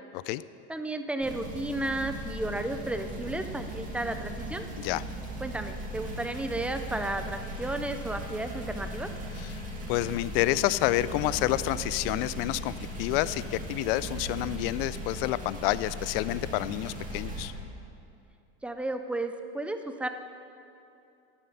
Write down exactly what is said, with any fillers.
¿Ok? También tener rutinas y horarios predecibles facilita la transición. Ya. Cuéntame, ¿te gustarían ideas para transiciones o actividades alternativas? Pues me interesa saber cómo hacer las transiciones menos conflictivas y qué actividades funcionan bien después de la pantalla, especialmente para niños pequeños. Ya veo, pues puedes usar